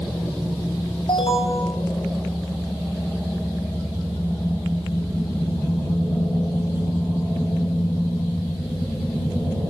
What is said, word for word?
(no speech)